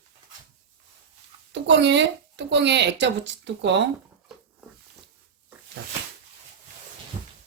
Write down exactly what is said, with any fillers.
뚜껑에 뚜껑에 액자 붙인 뚜껑. 자.